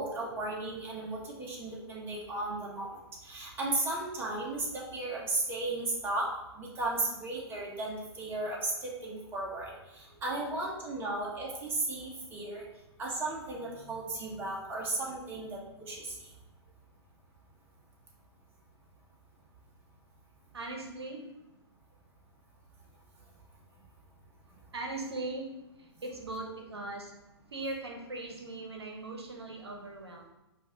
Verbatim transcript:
of warning and motivation depending on the moment. And sometimes the fear of staying stuck becomes greater than the fear of stepping forward. And I want to know if you see fear as something that holds you back or something that pushes you. Honestly, honestly, it's both because fear can freeze me when I'm emotionally overwhelmed.